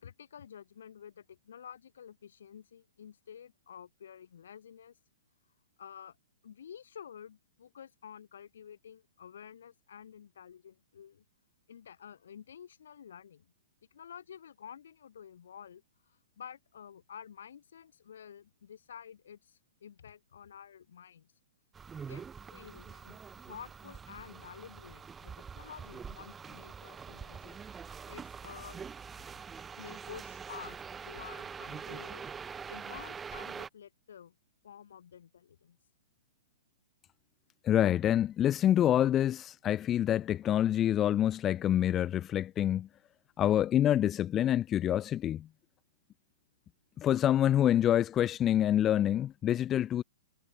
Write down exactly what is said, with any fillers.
critical judgment with the technological efficiency instead of fearing laziness. Uh, we should focus on cultivating awareness and intelligent, inte- uh, intentional learning. Technology will continue to evolve, but uh, our mindsets will decide its impact on our minds. Basically, with the thoughtful and balanced use, technology will continue to enhance our human heart, making it a more reflective form of the intelligence. Right. And listening to all this, I feel that technology is almost like a mirror reflecting our inner discipline and curiosity. For someone who enjoys questioning and learning, digital tools